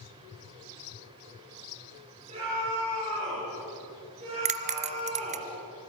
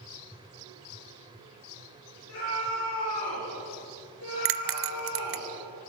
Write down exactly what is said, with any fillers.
(no speech)